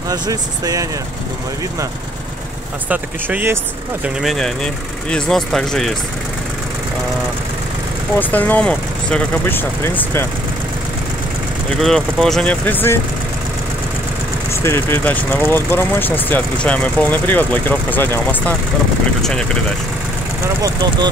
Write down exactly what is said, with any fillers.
Ножи, состояние, думаю, видно. Остаток еще есть, но тем не менее они и износ также есть. По остальному все как обычно, в принципе. Регулировка положения фрезы, четыре передачи на вал отбора мощности, отключаемый полный привод, блокировка заднего моста, коробка переключения передач. Наработка около